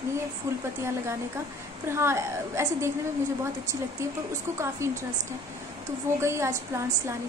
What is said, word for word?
नहीं है फूल पत्तियाँ लगाने का, पर हाँ ऐसे देखने में मुझे बहुत अच्छी लगती है, पर उसको काफ़ी इंटरेस्ट है, तो वो गई आज प्लांट्स लाने